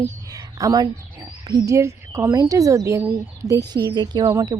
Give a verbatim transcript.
আমার ভিডিওর কমেন্টে যদি আমি দেখি যে কেউ আমাকে